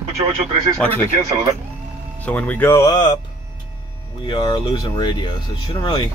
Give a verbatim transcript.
Watch this. So when we go up, we are losing radio. So it shouldn't really